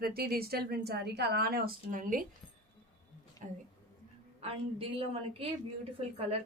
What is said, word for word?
ప్రతి digital print శారీకి అలానే వస్తుందండి అది. అండ్ దీనిలో మనకి బ్యూటిఫుల్ కలర్